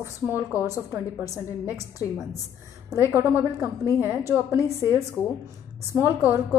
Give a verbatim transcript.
Small course of twenty percent in next three months. मतलब एक automobile company है जो अपनी सेल्स को स्मॉल कॉर को